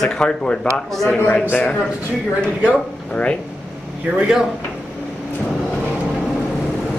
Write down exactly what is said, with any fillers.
It's a cardboard box sitting right there. You ready to go? All right. Here we go.